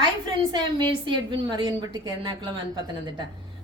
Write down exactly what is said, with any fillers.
Hi friends, I am Mercy Edwin Marian Butik Ernakulam and Pathanamthitta.